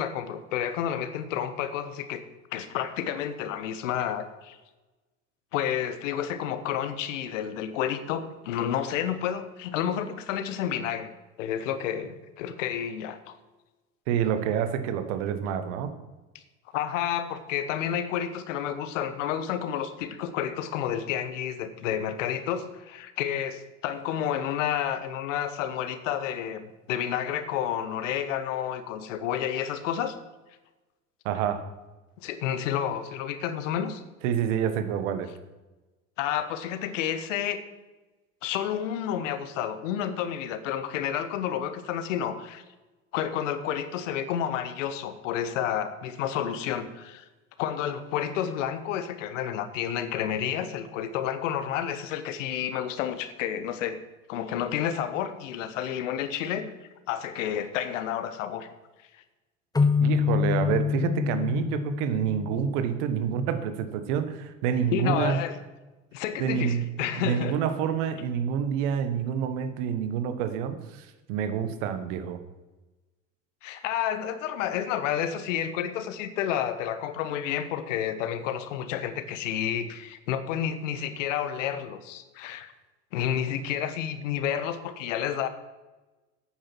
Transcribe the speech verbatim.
la compro, pero ya cuando le meten trompa y cosas así que, que es prácticamente la misma, pues te digo, ese como crunchy del, del cuerito, no, no sé, no puedo. A lo mejor porque están hechos en vinagre, es lo que creo que ahí ya. Sí, lo que hace que lo toleres más, ¿no? Ajá, porque también hay cueritos que no me gustan, no me gustan como los típicos cueritos como del tianguis, de, de mercaditos, que están como en una, en una salmuerita de, de vinagre con orégano y con cebolla y esas cosas. Ajá. Sí, mm, sí lo, sí lo ubicas más o menos. Sí, sí, sí, ya sé cuál es. Ah, pues fíjate que ese solo uno me ha gustado, uno en toda mi vida, pero en general cuando lo veo que están así, no. Cu- Cuando el cuerito se ve como amarilloso por esa misma solución. Cuando el cuerito es blanco, ese que venden en la tienda en cremerías, el cuerito blanco normal, ese es el que sí me gusta mucho, que no sé, como que no tiene sabor y la sal y limón y el chile hace que tengan ahora sabor. Híjole, a ver, fíjate que a mí yo creo que ningún grito, ninguna presentación, de Y no, ninguna, es- sé que es de, difícil. ni- de ninguna forma, en ningún día, en ningún momento y en ninguna ocasión, me gustan, viejo. Ah, es es normal, es normal, eso sí, el cuerito es así te la, te la compro muy bien porque también conozco mucha gente que sí, no puede ni, ni siquiera olerlos, ni, ni siquiera así, ni verlos porque ya les da